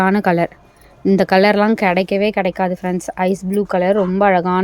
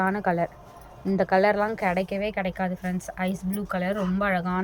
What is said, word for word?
ஆன கலர். இந்த கலர்லாம் கிடைக்கவே கிடைக்காது ஃப்ரெண்ட்ஸ். ஐஸ் ப்ளூ கலர் ரொம்ப அழகான